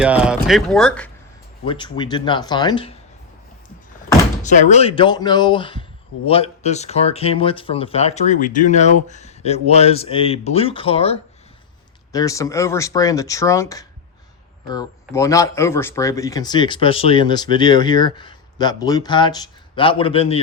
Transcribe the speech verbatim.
Uh, paperwork, which we did not find. So I really don't know what this car came with from the factory. We do know it was a blue car. There's some overspray in the trunk, or well, not overspray, but you can see, especially in this video here, that blue patch. That would have been the